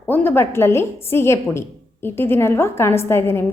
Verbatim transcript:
ಒಂದು ಬಟ್ಲಲ್ಲಿ ಸೀಗೆ ಪುಡಿ ಇಟ್ಟಿದ್ದೀನಲ್ವ, ಕಾಣಿಸ್ತಾ ಇದೆ ನಿಮಗೆ.